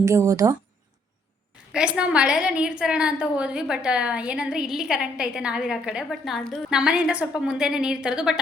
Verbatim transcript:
ಹಂಗೆ ಹೋದೋ ಗೈಸ್. ನಾವು ಮಳೆಯಲ್ಲೇ ನೀರು ತರೋಣ ಅಂತ ಹೋದ್ವಿ. ಬಟ್ ಏನಂದ್ರೆ ಇಲ್ಲಿ ಕರೆಂಟ್ ಐತೆ ನಾವಿರೋ ಕಡೆ. ಬಟ್ ನಾದು ನಮ್ಮನೆಯಿಂದ ಸ್ವಲ್ಪ ಮುಂದೆನೆ ನೀರು ತರೋದು. ಬಟ್